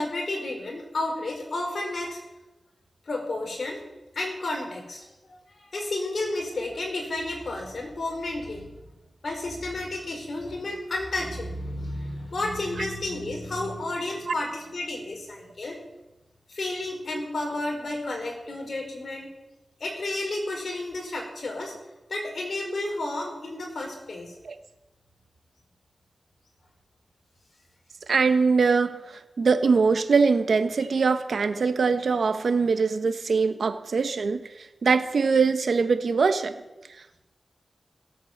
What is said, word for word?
Celebrity-driven outrage often lacks proportion and context. A single mistake can define a person permanently, while systematic issues remain untouched. What's interesting is how audience participate in this cycle, feeling empowered by collective judgment, yet rarely questioning the structures that enable harm in the first place. And uh, the emotional intensity of cancel culture often mirrors the same obsession that fuels celebrity worship.